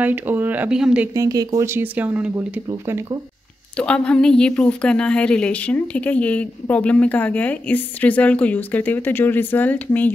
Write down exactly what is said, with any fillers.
Right. और अभी हम देखते हैं कि एक और चीज़ क्या उन्होंने बोली थी प्रूव करने को। तो अब हमने ये प्रूव करना है रिलेशन, ठीक है। ये प्रॉब्लम में कहा गया है इस रिजल्ट को यूज़ करते हुए, तो जो रिजल्ट में